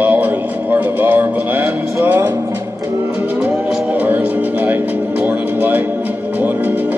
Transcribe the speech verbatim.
Hour is part of our bonanza. Stars at night, morning light, water.